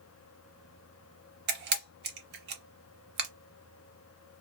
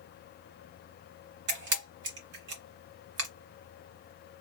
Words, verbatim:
(no speech)